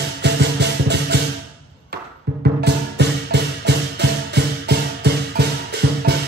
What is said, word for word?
(no speech)